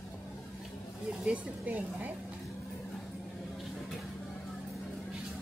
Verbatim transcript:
You're visiting, right?